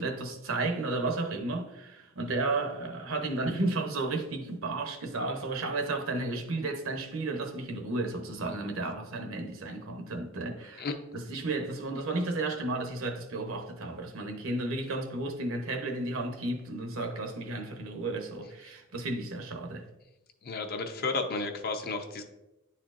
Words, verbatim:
etwas zeigen oder was auch immer. Und der hat ihm dann einfach so richtig barsch gesagt, so schau jetzt auf deine, spiel jetzt dein Spiel und lass mich in Ruhe sozusagen, damit er auch auf seinem Handy sein konnte. Und äh, das, ist mir, das, war, das war nicht das erste Mal, dass ich so etwas beobachtet habe, dass man den Kindern wirklich ganz bewusst ein Tablet in die Hand gibt und dann sagt, lass mich einfach in Ruhe. So. Das finde ich sehr schade. Ja, damit fördert man ja quasi noch die